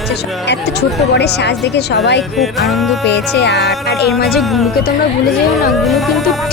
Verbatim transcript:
একটা ছোট্ট বরের সাজ দেখে সবাই খুব আনন্দ পেয়েছে। আর এর মাঝে গুলুকে তোমরা ভুলে যেও না, গুলু কিন্তু